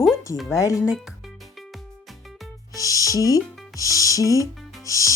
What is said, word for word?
будівельник. Щі, щі, щі.